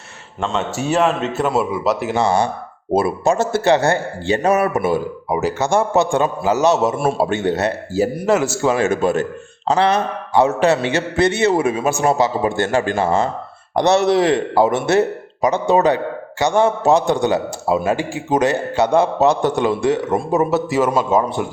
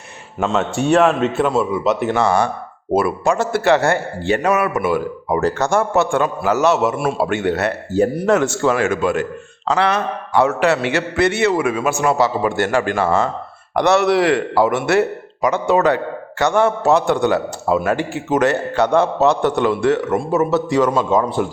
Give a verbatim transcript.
நம்ம சியான் விக்ரம் அவர்கள் பார்த்தீங்கன்னா ஒரு படத்துக்காக என்ன வேணாலும் பண்ணுவார். அவருடைய கதாபாத்திரம் நல்லா வரணும் அப்படிங்கிறதுக்காக என்ன ரிஸ்க் வேணாலும் எடுப்பார். ஆனால் அவர்கிட்ட மிகப்பெரிய ஒரு விமர்சனமாக பார்க்கப்படுது என்ன அப்படின்னா, அதாவது அவர் வந்து படத்தோட கதாபாத்திரத்தில் அவர் நடிக்கக்கூடிய கதாபாத்திரத்தில் வந்து ரொம்ப ரொம்ப தீவிரமாக கவனம் செலுத்து